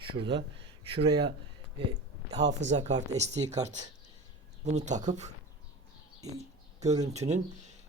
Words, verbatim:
Şurada. Şuraya e, hafıza kart, S D kart bunu takıp e, görüntünün